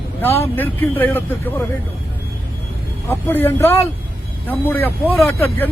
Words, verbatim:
நாம் நிற்கின்ற இடத்திற்கு வர வேண்டும். அப்படி என்றால் நம்முடைய போராட்டம்